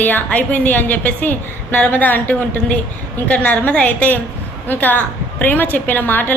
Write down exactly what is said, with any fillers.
అయిపోయింది అని చెప్పేసి నర్మద అంటూ ఉంటుంది. ఇంకా నర్మద అయితే ఇంకా ప్రేమ చెప్పిన మాటలు